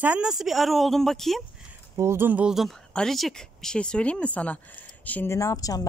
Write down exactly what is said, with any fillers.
Sen nasıl bir arı oldun bakayım? Buldum buldum. Arıcık, bir şey söyleyeyim mi sana? Şimdi ne yapacağım ben?